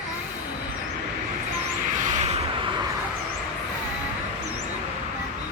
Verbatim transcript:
(no speech)